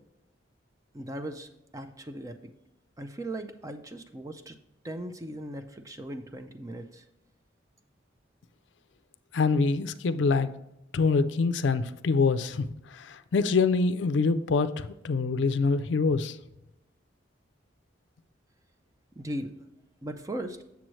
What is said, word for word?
That was actually epic. I feel like I just watched a ten season Netflix show in twenty minutes. And we skipped like two hundred kings and fifty wars. Next journey, video part to regional heroes. Deal. But first,